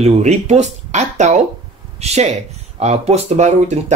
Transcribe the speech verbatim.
repost atau share uh, post terbaru tentang